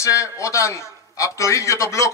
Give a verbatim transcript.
όταν από το ίδιο το μπλοκ